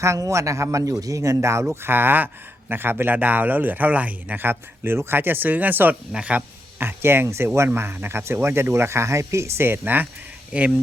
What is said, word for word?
ค่างวดนะครับมันอยู่ที่เงินดาวลูกค้านะครับเวลาดาวแล้วเหลือเท่าไหร่นะครับหรือลูกค้าจะซื้อเงินสดนะครับอ่ะแจ้งเสียอ้วนมานะครับเสียอ้วนจะดูราคาให้พิเศษนะ เอ็ม